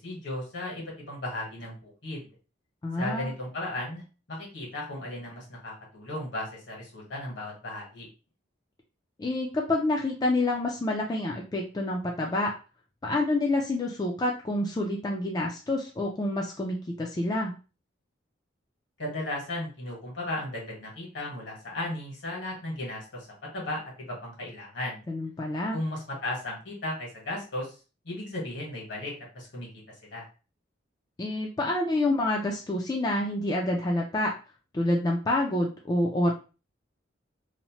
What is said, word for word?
sityo sa iba't ibang bahagi ng bukid. Sa Ah, ganitong paraan, makikita kung alin ang mas nakakatulong base sa resulta ng bawat bahagi. eh kapag nakita nilang mas malaki ang epekto ng pataba, paano nila sinusukat kung sulit ang ginastos o kung mas kumikita sila? Kadalasan, kinukumpara ang dagdag na kita mula sa ani sa lahat ng ginastos sa pataba at iba pang kailangan. Ganun pala. Kung mas mataas ang kita kaysa gastos, ibig sabihin may balik at mas kumikita sila. Eh, paano yung mga gastusin na hindi agad halata tulad ng pagod o ot?